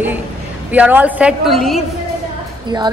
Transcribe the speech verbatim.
We are all set to leave. Yeah.